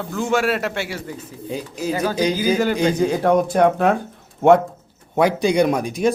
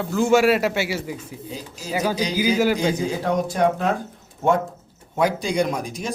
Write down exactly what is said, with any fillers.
ব্লুবারের একটা প্যাকেজ দেখছি, এখন হচ্ছে গ্রিজেলের প্যাকেজ। এটা হচ্ছে আপনার হোয়াইট হোয়াইট টাইগার মাদি, ঠিক আছে।